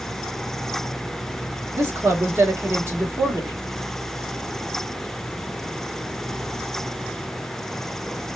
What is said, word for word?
This club was dedicated to deformity.